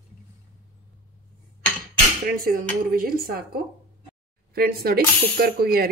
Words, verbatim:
friends ಇದೊಂದು ಮೂರು vigil ಸಾಕು ಫ್ರೆಂಡ್ಸ್ ನೋಡಿ ಕುಕ್ಕರ್ ಕುಯ್ಯಾರಿ